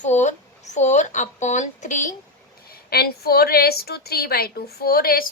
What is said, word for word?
four, four upon three and four raised to three by two, four raised